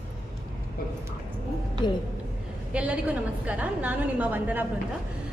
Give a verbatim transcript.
ಎಲ್ಲರಿಗೂ ನಮಸ್ಕಾರ. ನಾನು ನಿಮ್ಮ ವಂದನಾ ಬೃಂದ.